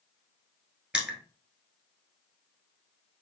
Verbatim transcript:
(no speech)